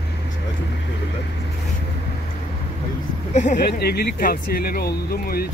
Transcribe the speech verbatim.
Evet, evlilik tavsiyeleri oldu mu?